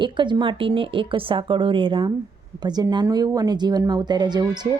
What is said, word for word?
એક જ માટીને એક જ સાંકળો રે રામ. ભજન નાનું એવું અને જીવનમાં ઉતાર્યા જેવું છે.